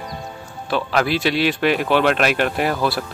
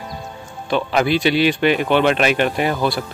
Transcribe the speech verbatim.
तो अभी चलिए इस पर एक और बार ट्राई करते हैं, हो सकता